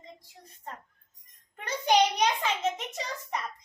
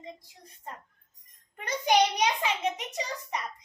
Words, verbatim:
చూస్తాం. ఇప్పుడు సేవియర్ సంగతి చూస్తాం.